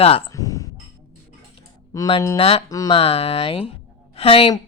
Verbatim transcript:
กะมันนะหมายให้